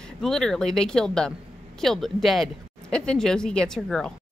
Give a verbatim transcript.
Literally, they killed them. Killed, dead. And then Josie gets her girl.